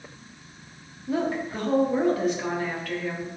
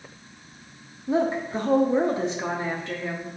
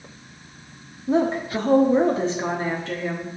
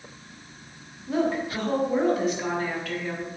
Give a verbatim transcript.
Look, the whole world has gone after him.